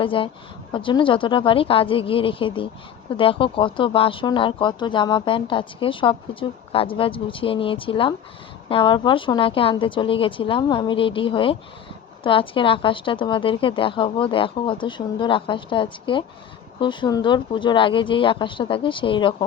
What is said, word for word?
যায়, ওর জন্য যতটা পারি কাজ এগিয়ে রেখে দিই। তো দেখো কত বাসন আর কত জামা প্যান্ট, আজকে সব কিছু কাজবাজ গুছিয়ে নিয়েছিলাম। নেওয়ার পর সোনাকে আনতে চলে গেছিলাম আমি রেডি হয়ে। তো আজকের আকাশটা তোমাদেরকে দেখাবো, দেখো কত সুন্দর আকাশটা, আজকে খুব সুন্দর। পুজোর আগে যেই আকাশটা থাকে সেই রকম।